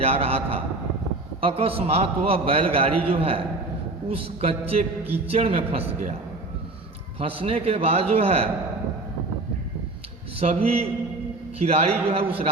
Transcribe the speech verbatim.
जा रहा था, अकस्मात वह बैलगाड़ी जो है उस कच्चे कीचड़ में फंस गया। फंसने के बाद जो है सभी खिलाड़ी जो है उस